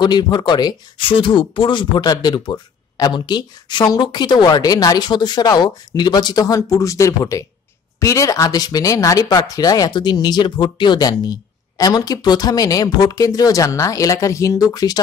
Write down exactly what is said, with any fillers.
নির্ভর করে শুধু পুরুষ ভোটারদের উপর। এমনকি সংরক্ষিত ওয়ার্ডে নারী সদস্যরাও নির্বাচিত হন পুরুষদের ভোটে। পীরের আদেশ মেনে নারী প্রার্থীরা এতদিন নিজের ভোটটিও দেননি, এমনকি প্রথা মেনে ভোট কেন্দ্রেও যান না এলাকার হিন্দু খ্রিস্টান